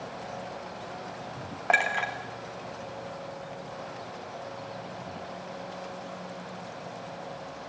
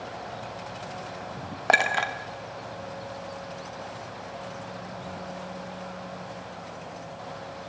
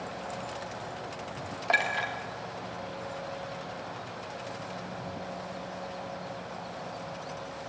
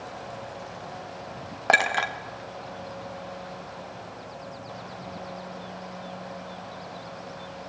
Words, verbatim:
(no speech)